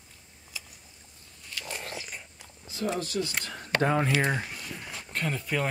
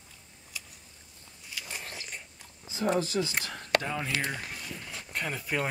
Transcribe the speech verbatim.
So I was just down here kind of feeling